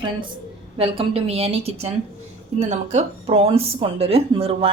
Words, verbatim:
Friends, welcome to മിയാനി kitchen. ഇന്ന് നമുക്ക് prawns കൊണ്ടൊരു നിർവാ